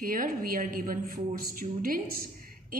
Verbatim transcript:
Here we are given four students.